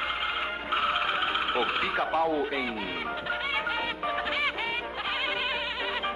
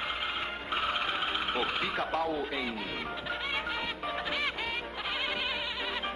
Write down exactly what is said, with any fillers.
O Pica-Pau em